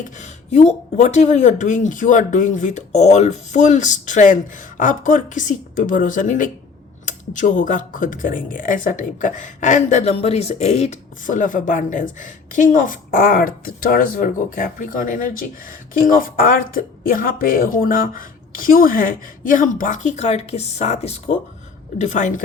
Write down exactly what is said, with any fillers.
you whatever you are doing, you are doing with all full strength. आपको और किसी पे भरोसा नहीं, लाइक जो होगा खुद करेंगे, ऐसा टाइप का. And the number is eight, full of abundance. King of earth, taurus, Virgo, Capricorn energy. King of earth यहाँ पे होना क्यों है, ये हम बाकी कार्ड के साथ इसको डिफाइन